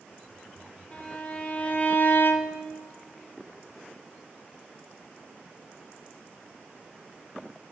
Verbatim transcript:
(no speech)